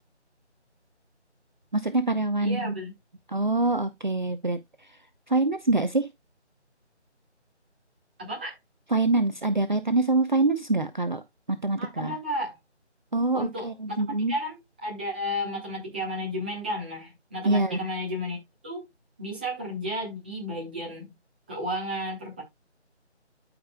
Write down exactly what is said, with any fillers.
Maksudnya karyawan? Iya, bener. Oh, oke. Berat finance nggak sih? Apa, Kak? Finance, ada kaitannya sama finance nggak kalau matematika? Ada, Kak. Oh, untuk okay. Matematika kan ada matematika manajemen kan. Nah, matematika yeah. manajemen itu bisa kerja di bagian keuangan, perpajakan